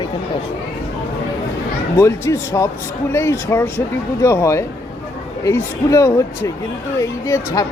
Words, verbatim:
এখানটা বলছি সব স্কুলেই সরস্বতী পুজো হয়, এই স্কুলেও হচ্ছে, কিন্তু এই যে ছাত্র